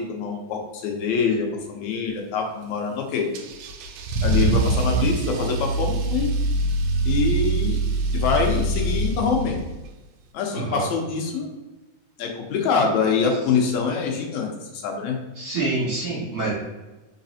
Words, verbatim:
tomar um copo de cerveja com a família, tá, comemorando, ok. Ali ele vai passar na blitz, vai fazer o bafômetro e, e vai seguir normalmente. Assim, passou disso, é complicado, aí a punição é gigante, você sabe, né? Sim, sim, mas